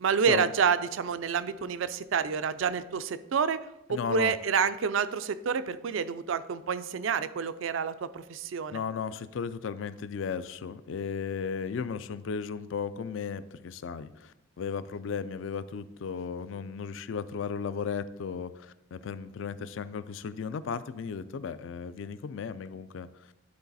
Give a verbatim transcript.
Ma lui era già, diciamo, nell'ambito universitario, era già nel tuo settore, No, oppure no. era anche un altro settore per cui gli hai dovuto anche un po' insegnare quello che era la tua professione? No, no, un settore totalmente diverso. Ehm, io me lo son preso un po' con me perché sai, aveva problemi, aveva tutto, non non riusciva a trovare un lavoretto, ehm, per per mettersi anche qualche soldino da parte, quindi ho detto: "Vabbè, ehm, vieni con me." A me comunque